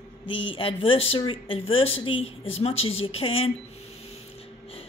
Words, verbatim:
the adversary, adversity as much as you can.